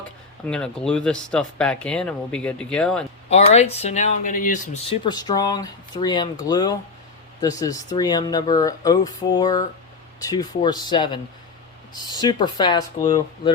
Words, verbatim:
I'm going to glue this stuff back in and we'll be good to go. And alright, so now I'm going to use some super strong three M glue. This is three M number oh four two four seven. Super fast glue.